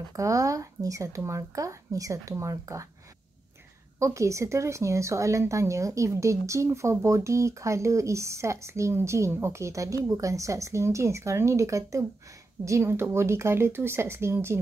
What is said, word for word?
markah, ni satu markah, ni satu markah. Okey, seterusnya soalan tanya, if the gene for body colour is sex-linked gene. Okey, tadi bukan sex-linked gene. Sekarang ni dia kata gene untuk body colour tu sex-linked gene.